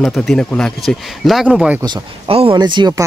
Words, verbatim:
त दिनको लागि चाहिँ लाग्नु भएको छ। अब भने चाहिँ यो